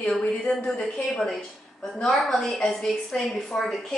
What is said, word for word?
We didn't do the cableage, but normally, as we explained before, the